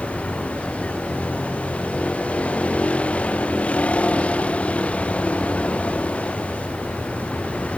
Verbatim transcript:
(no speech)